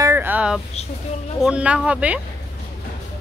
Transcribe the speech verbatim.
ওড়না হবে